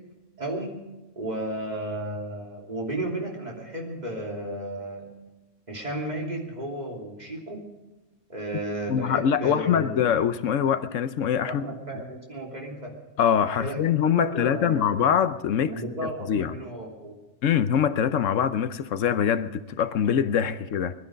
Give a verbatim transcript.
أوي و... وبيني وبينك أنا بحب آه، هشام ماجد هو وشيكو. آه، وح... بحب لا، واحمد آه، واسمه ايه و... كان اسمه ايه احمد. أحمد فهمي، اسمه كريم فهمي. اه، حرفيا بحب هما الثلاثه مع بعض ميكس بيطلعوا فظيع. ما بينه هو وأخوه. امم هما الثلاثه مع بعض ميكس فظيع بجد، بتبقى قنبله ضحك كده.